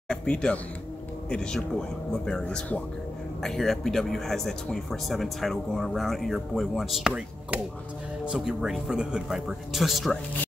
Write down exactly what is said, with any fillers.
F B W, it is your boy, Lavarius Walker. I hear F B W has that twenty-four seven title going around and your boy wants straight gold. So get ready for the Hood Viper to strike.